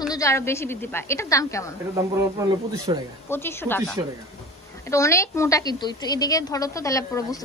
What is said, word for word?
সৌন্দর্য আরো বেশি বৃদ্ধি পায়। এটার দাম কেমন? এটার দাম পড়বে আপনার পঁচিশশো টাকা। পঁচিশশো টাকা। এটা অনেক মোটা কিন্তু, একটু এদিকে ধরো তো তাহলে পুরো বুঝতে